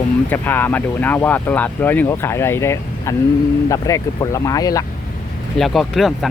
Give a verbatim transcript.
ผมจะพามาดูนะว่าตลาดร้อยหนึ่งเขาขายอะไรได้อันดับแรกคือผลไม้ละแล้วก็เครื่องสัง